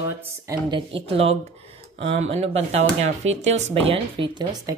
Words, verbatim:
and then itlog. Um, ano bang tawag niya? Fritters ba yan? Fritters?